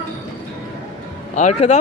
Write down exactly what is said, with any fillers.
Arkadan